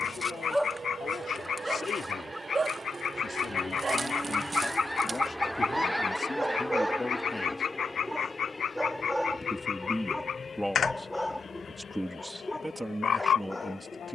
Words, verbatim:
Because for real, Rawls, and Scrooges. That's our national institution.